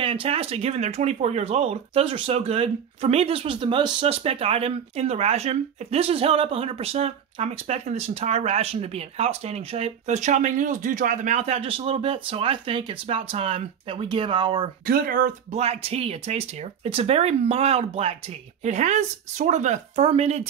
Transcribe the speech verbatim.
fantastic given they're twenty-four years old. Those are so good. For me, this was the most suspect item in the ration. If this is held up one hundred percent, I'm expecting this entire ration to be in outstanding shape. Those chow mein noodles do dry the mouth out just a little bit, so I think it's about time that we give our Good Earth black tea a taste here. It's a very mild black tea. It has sort of a fermented